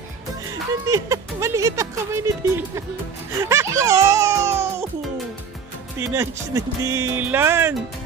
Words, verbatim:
Hindi, maliit ang kamay ni Dylan. Oh! Tinouch ni Dylan.